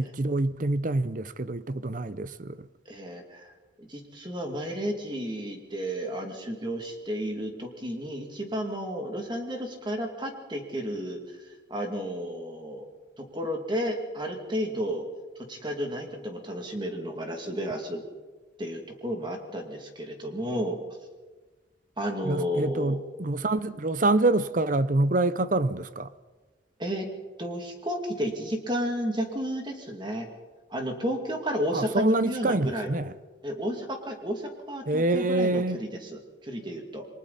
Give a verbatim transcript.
一度行ってみたいんですけど、行ったことないです。えー実はマイレージであの修行している時に、一番のロサンゼルスからパッて行ける、あの、ところで、ある程度土地勘でないとても楽しめるのがラスベガスっていうところもあったんですけれども、あラスえっの、と、ロサンゼ、ロサンゼルスからどのくらいかかるんですか？えーっと、飛行機でいちじかん弱ですね。あの、東京から大あ、阪そんに行くようなに近いんぐらい、ですね。え、大阪か、大阪から東京ぐらいの距離えです。距離で言うと。